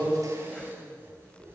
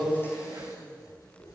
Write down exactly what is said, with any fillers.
(no speech)